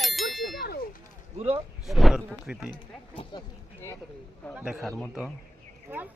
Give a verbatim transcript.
সুন্দর প্রকৃতি দেখার মতো।